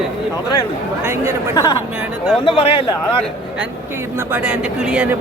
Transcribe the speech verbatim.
ഭയങ്കര ഒന്നും പറയാനില്ല. എനിക്ക് ഇരുന്ന പടം എന്റെ കിളിയാൻ